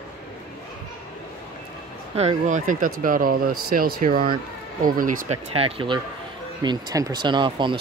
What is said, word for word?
Alright, well, I think that's about all. The sales here aren't overly spectacular. I mean, ten percent off on the